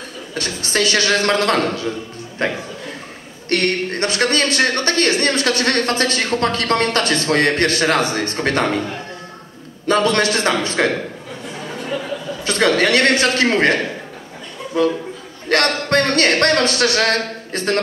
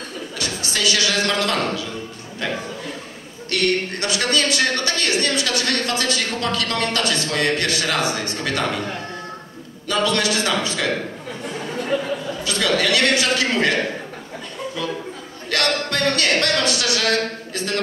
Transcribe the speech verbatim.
Znaczy, w sensie, że zmarnowany, że tak. I na przykład nie wiem, czy, no tak jest, nie wiem, na przykład, czy wy faceci, chłopaki pamiętacie swoje pierwsze razy z kobietami. No albo z mężczyznami, wszystko jedno. Wszystko jedno. Ja nie wiem, przed kim mówię. Bo ja powiem, nie, powiem wam szczerze, jestem